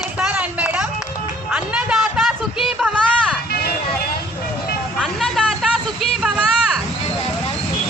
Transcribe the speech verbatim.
Sir and madam. అన్నదాత సుఖీ భవ, అన్నదాత సుఖీ భవ.